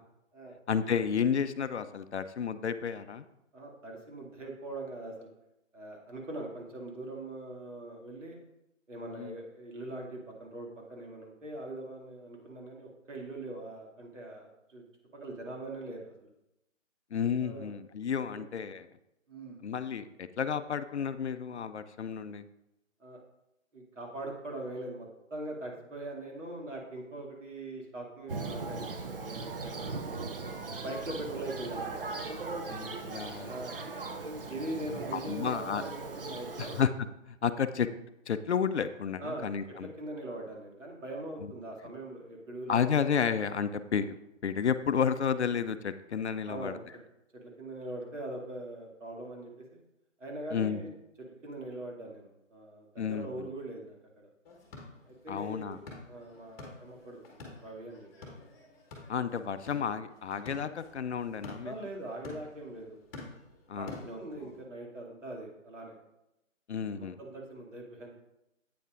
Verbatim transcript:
అంటే ఏం జేసినారు అసలు తడిసి ముద్దయిపోయారా? ఆ! తడిసి ముద్దయిపోవడం గాదసలు. ఆహ్, అనుకున్నాను కొంచెం దూరం వెళ్ళి ఏమన్నా హ్మ్. ఇ ఇల్లు లాంటి పక్కన రోడ్ పక్కన ఏమన్నా ఉంటే ఆగుదామని అనుకున్నాను గానీ, ఒక్క ఇల్లు లేవు. ఆహ్, అంటే ఆహ్, చు చుట్టుపక్కల జనాభానే లేరసలు. హుహు. ఆ! అయ్యో! అంటే హ్మ్. మళ్ళీ ఎట్లా కాపాడుకున్నారు మీరు ఆ వర్షం నుండి? ఆ! ఈ కాపాడుకోవడం ఏం లేదు. మొత్తంగా తడిసిపోయాను నేను. నాకింకొకటి షాకింగ్ అంటే ఆహ్, బైక్‌లో పెట్రోల్ అయిపోయిందనమాట. అయ్యా! ఆ! ఇ ఇది నేను ముందు అమ్మ! ఆహ్, జాగ్రత్తగా అవును. అక్కడ చెట్ చెట్లు గూడా ఆ! లేకుండేనా కనీసం? చెట్ల కింద నిలబడ్డాను నేను. కానీ హ్మ్. భయమవుతుంది ఆ సమయంలో. ఈ అదే. పిడుగులొచ్చి అదే. అంటే పి పిడుగెప్పుడు పడతదో తెలీదు చెట్టు కింద ఆ! నిలబడితే. చెట్ చెట్ల కింద నిలబడితే అదొక ప్రాబ్లమ్ అని జెప్పేసి, అయినా గానీ హ్మ్. చెట్టు కింద నిలబడ్డాను నేను. ఆహ్, దగ్గరలో హుహు. ఊరు గూడా లేదు నాకక్కడ. అయితే అవునా? ఆహ్, మా అత్తమ్మ కొడుకు రవి అని జెప్పేసి. ఆ! అంటే వర్షం ఆగే ఆగేదాకా అక్కడనే ఉండేనా ఆ! మీరు? లేదు ఆగేదాకేం లేదు. ఆ! పడుతూనే ఉంది ఇంకా నైట్ అంతా అది అలానే. హుహు. మొత్తం తడిసి ముద్దయిపోయాను.